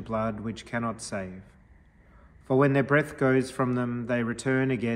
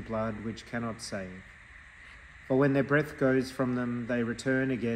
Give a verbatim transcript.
blood which cannot save. For when their breath goes from them, they return again